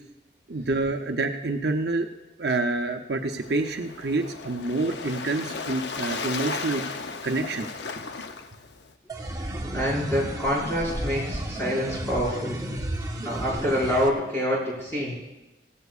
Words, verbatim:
The that internal uh, participation creates a more intense in, uh, emotional connection. And the contrast makes silence powerful. Now, after a loud, chaotic scene,